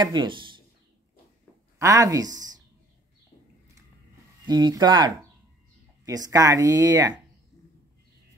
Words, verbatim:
Advérbios. Aves. E, claro, pescaria.